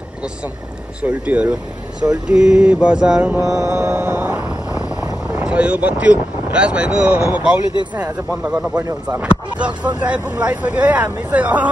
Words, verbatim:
कसम सोल्टीहरू सोल्टी बजारमा छ यो बत्ती राज भाइको बाउले देख्छ यहाँ चाहिँ बन्द गर्न पर्ने हुन्छ हामी जक्सन चाहिँ आइपुग्नु लागिसक्यो है हामी चाहिँ